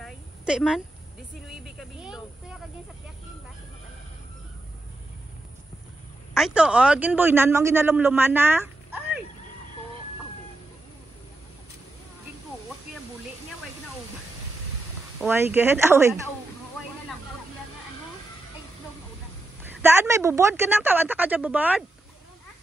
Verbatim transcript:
Ti man? nineteen kabilog. Ay to, oh, ginboynan mo ang ginalumluman na. Ay! Ginkuot, kinabuli niya, way kinauban. Way good, awig. Way na lang, ano? Ay, daan may bubod ka nang tawanta ka dyan bubod.